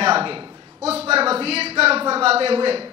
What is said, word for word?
आगे उस पर मजीद करम फरमाते हुए